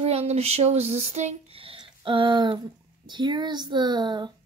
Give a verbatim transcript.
I'm going to show is this thing. Uh, here's the